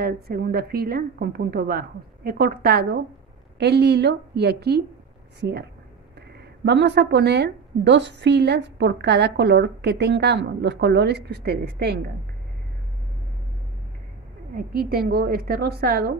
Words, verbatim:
la segunda fila con puntos bajos. He cortado el hilo y aquí cierro. Vamos a poner dos filas por cada color que tengamos, los colores que ustedes tengan. Aquí tengo este rosado,